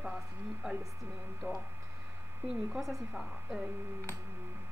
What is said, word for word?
fasi di allestimento. Quindi cosa si fa? Ehm,